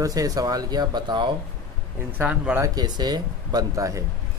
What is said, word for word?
से सवाल किया, बताओ इंसान बड़ा कैसे बनता है।